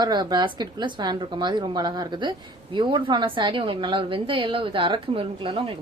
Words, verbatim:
ஒரு பாஸ்கெட்டுக்குள்ள ஸ்வான் இருக்க மாதிரி ரொம்ப அழகா இருக்குது. பியூட்டிஃபுல்லான சாரி. உங்களுக்கு நல்ல ஒரு வெந்த எல்லோ வித் அரக்கு மெரூன் கலர்ல உங்களுக்கு